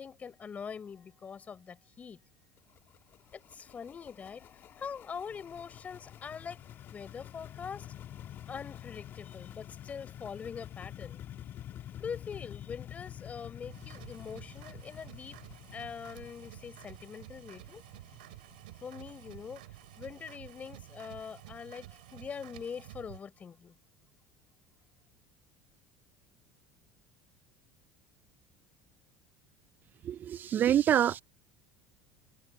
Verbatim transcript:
can annoy me because of that heat. It's funny, right? How our emotions are like weather forecast, unpredictable but still following a pattern. Do you feel winters uh, make you emotional in a deep and you say sentimental way too? For me, you know, winter evenings uh, are like they are made for overthinking. Winter